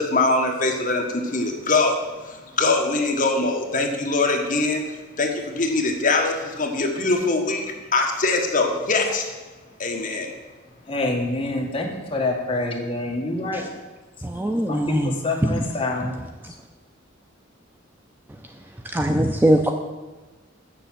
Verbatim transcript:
smile on their face and let them continue to go. Go, win and go mode. Thank you, Lord, again. Thank you for getting me to Dallas. It's going to be a beautiful week. I said so. Yes. Amen. Amen. Thank you for that prayer, man. You right. Some people suffer in silence. All right, let's do